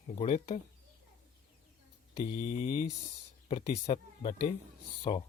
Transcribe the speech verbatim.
गुणित तीस प्रतिशत बटे सौ।